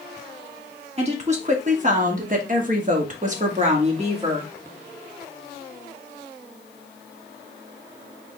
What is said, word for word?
And it was quickly found that every vote was for Brownie Beaver.